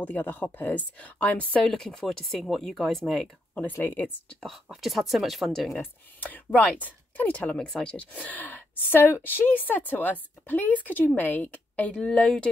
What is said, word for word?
all the other hoppers. I'm so looking forward to seeing what you guys make. Honestly, it's oh, I've just had so much fun doing this. Right, can you tell I'm excited? So she said to us, please could you make a loaded